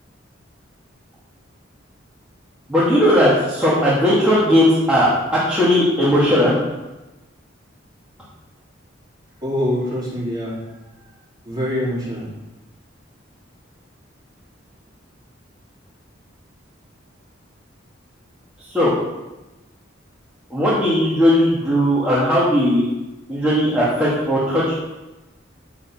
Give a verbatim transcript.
But you know that some adventure games are actually emotional? Oh, trust me, they are very emotional. So, what do you usually do and how do you usually affect or touch